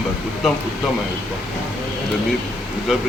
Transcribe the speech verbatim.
उत्तम उत्तम आहे.